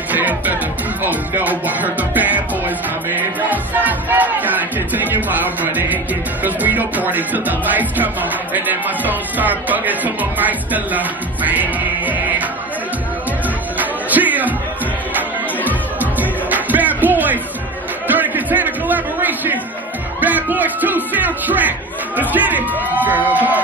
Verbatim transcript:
Oh no, I heard the bad boys coming. Gotta continue on running, yeah, cause we don't party till the lights come on. And then my song start bugging till my mic's still up. Man. Cheer. Bad Boys, Dirty Container collaboration. Bad Boys two soundtrack. Let's get it. Girls